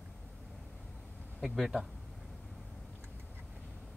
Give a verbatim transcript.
एक बेटा।